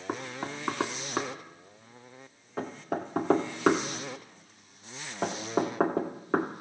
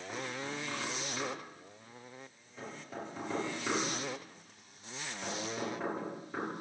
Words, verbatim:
(no speech)